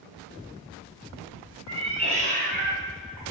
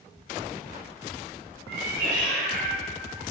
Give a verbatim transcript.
(no speech)